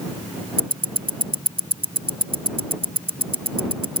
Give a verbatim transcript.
(no speech)